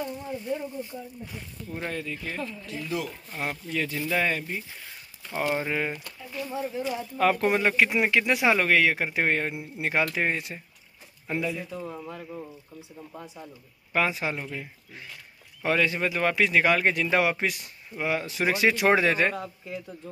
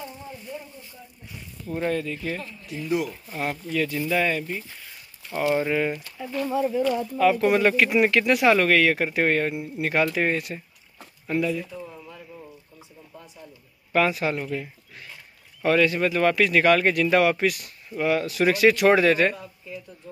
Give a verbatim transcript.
पूरा ये देखिए आप, ये जिंदा है अभी। और आपको मतलब कितने कितने साल हो गए ये करते हुए, निकालते हुए इसे अंदाजे? तो हमारे को कम से कम पाँच साल हो गए। पाँच साल हो गए। और ऐसे मतलब वापस निकाल के जिंदा वापस सुरक्षित छोड़ देते?